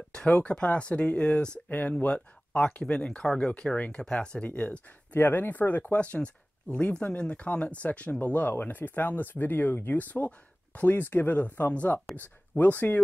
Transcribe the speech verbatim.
tow capacity is and what occupant and cargo carrying capacity is. If you have any further questions, leave them in the comment section below. And if you found this video useful, please give it a thumbs up. We'll see you